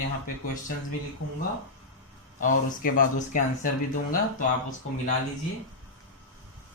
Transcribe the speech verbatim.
यहाँ पे क्वेश्चंस भी लिखूंगा और उसके बाद उसके आंसर भी दूंगा, तो आप उसको मिला लीजिए।